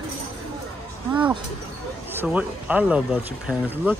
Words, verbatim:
Oh, so what I love about Japan is look